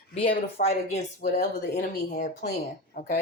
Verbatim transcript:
be able to fight against whatever the enemy had planned, okay?